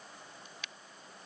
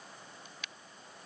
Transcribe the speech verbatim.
(no speech)